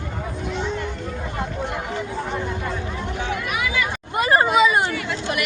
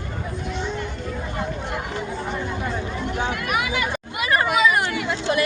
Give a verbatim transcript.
বলুন বলুন চলে